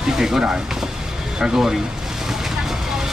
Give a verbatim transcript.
Di che corai? Cagori?